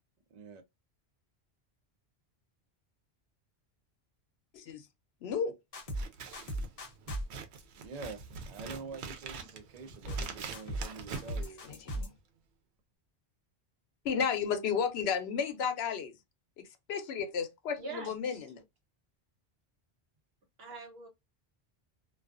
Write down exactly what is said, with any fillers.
Yeah. This is new. Yeah, I don't know why he says it's acacia, but it's only told me to tell you. See, now you must be walking down many dark alleys, especially if there's questionable yes. men in them. I will.